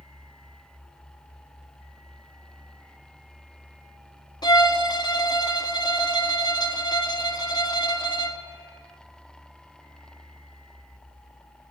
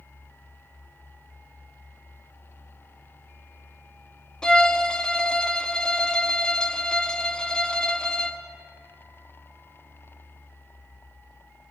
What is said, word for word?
(no speech)